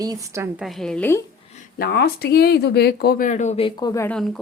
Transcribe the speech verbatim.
East ಅಂತ ಹೇಳಿ ಲಾಸ್ಟ್ಗೆ ಇದು ಬೇಕೋ ಬೇಡೋ ಬೇಕೋ ಬೇಡ ಅನ್ಕೊ